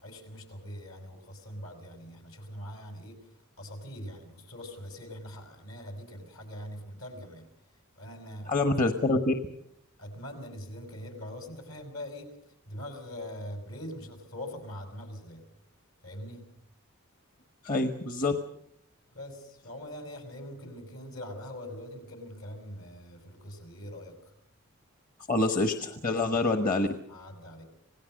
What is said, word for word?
عشق مش طبيعي يعني، وخاصة بعد يعني احنا شفنا معاه يعني ايه اساطير. يعني الاسطورة الثلاثية اللي احنا حققناها دي كانت حاجة يعني في منتهى الجمال. فانا أنا حاجه مش هتتكرر فيه. اتمنى ان زيدان كان يرجع، بس انت فاهم بقى ايه، دماغ آه، بريز مش هتتوافق مع دماغ زيدان، فاهمني. ايوه بالظبط. بس فعموما يعني احنا ايه، ممكن نك- ننزل على القهوة دلوقتي نكمل كلام آه، في القصة دي، ايه رأيك؟ خلاص قشطه، يلا غير ودي عليك. هعدي عليك.